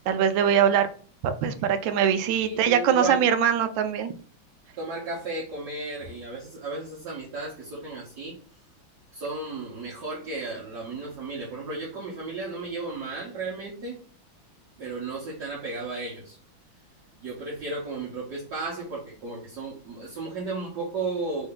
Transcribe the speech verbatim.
Tal vez le voy a hablar, pa- pues, para que me visite. Ella conoce a mi Igual hermano también. tomar café, comer y a veces, a veces esas amistades que surgen así son mejor que la misma familia. Por ejemplo, yo con mi familia no me llevo mal realmente, pero no soy tan apegado a ellos. Yo prefiero como mi propio espacio porque como que son, somos gente un poco